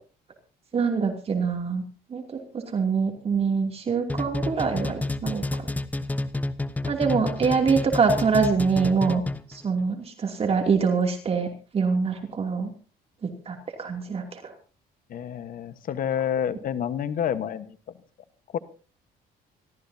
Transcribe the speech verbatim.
なんだっけな。それこそ に, にしゅうかんぐらいはなのかな。まあでも、エアビーとか取らずに、もう、その、ひたすら移動して、いろんなところ行ったって感じだけど。えー、それ、え、何年ぐらい前に行ったんですか？こ